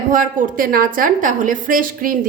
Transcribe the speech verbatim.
ব্যবহার করতে না চান তাহলে ফ্রেশ ক্রিম